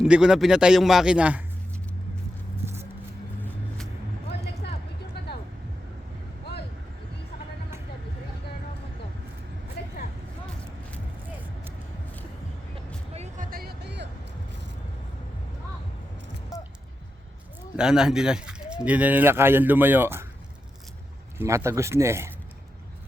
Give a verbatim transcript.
Hindi ko na pinatay yung makina. Hoy, Alexa, picture ka daw. Hoy, nag-iisa ka na naman dyan. Israeli ka na naman mundo. Alexa, come on. Yes. Tayo ka, tayo, tayo. Wala na, hindi na, hindi na nila kayang lumayo. Matagos na eh.